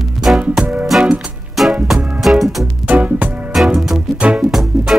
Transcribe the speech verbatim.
(no speech)